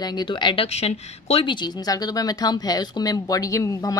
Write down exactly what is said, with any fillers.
जाएंगे तो एडक्शन कोई भी चीज़, मिसाल के तौर पर मैं थंब है उसको मैं बॉडी ये हमारे